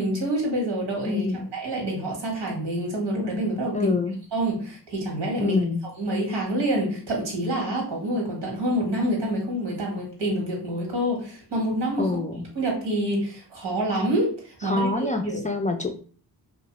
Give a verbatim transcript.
Mình chứ, chứ bây giờ đợi chẳng Ừm. lẽ lại để họ sa thải mình, xong rồi lúc đấy mình mới bắt đầu tìm việc Ừ. không? Thì chẳng lẽ lại mình phải Ừm. sống mấy tháng liền, thậm chí là á có người còn tận hơn một năm người ta mới không người ta mới tìm được việc mới cơ. Mà một năm mà không có Ồ. thu nhập thì khó lắm. Mà bây Khó giờ, nhỉ, kiểu sao mà trụ